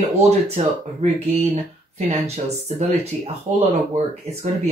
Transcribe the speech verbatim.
In order to regain financial stability, a whole lot of work is going to be